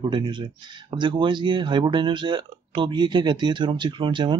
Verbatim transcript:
Hypotenuse है। अब देखो गाइस ये हाइपोटेन्यूज है तो अब ये क्या कहती है थ्योरम सिक्स पॉइंट सेवन